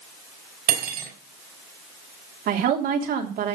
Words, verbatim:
I held my tongue, but I